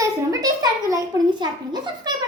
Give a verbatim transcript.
ரொம்ப டேஸ்டா இருக்கு. லைக் பண்ணுங்க, ஷேர் பண்ணுங்க, சப்ஸ்கிரைப்